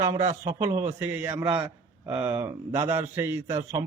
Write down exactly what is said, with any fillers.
আমরা সফল হব সেই আমরা দাদার সেই তার